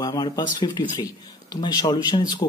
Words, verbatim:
हमारे पास तिरेपन। तो मैं सॉल्यूशन इसको